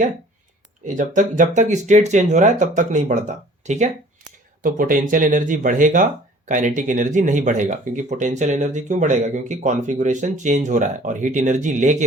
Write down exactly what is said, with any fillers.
है। जब तक जब तक स्टेट चेंज हो रहा है तब तक नहीं बढ़ता, ठीक है। तो पोटेंशियल एनर्जी बढ़ेगा, काइनेटिक एनर्जी नहीं बढ़ेगा। क्योंकि पोटेंशियल एनर्जी क्यों बढ़ेगा? क्योंकि कॉन्फ़िगरेशन चेंज हो रहा है और हीट एनर्जी लेके